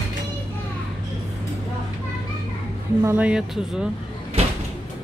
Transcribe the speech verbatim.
Himalaya tuzu.